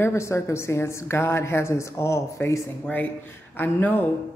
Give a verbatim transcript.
Whatever circumstance, God has us all facing, right? I know